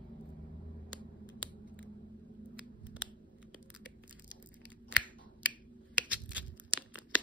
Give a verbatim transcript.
(no speech)